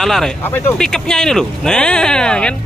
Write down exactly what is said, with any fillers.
Alar ya? Apa itu? Pickupnya ini loh. Nah, kan?